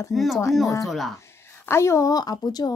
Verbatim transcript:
很短呐。啊哟，啊不就